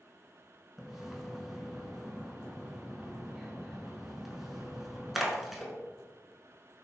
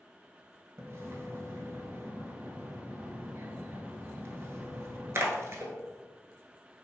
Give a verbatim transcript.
(no speech)